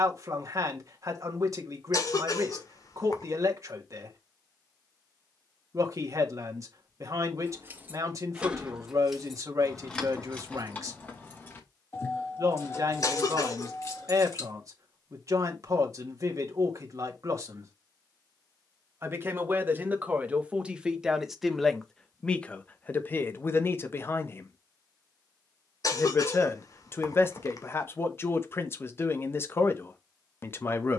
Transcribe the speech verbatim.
outflung hand had unwittingly gripped my wrist, caught the electrode there. Rocky headlands, behind which mountain foothills rose in serrated, verdurous ranks. Long dangling vines, air plants, with giant pods and vivid orchid-like blossoms. I became aware that in the corridor, forty feet down its dim length, Miko had appeared, with Anita behind him. He had returned to investigate perhaps what George Prince was doing in this corridor. Into my room.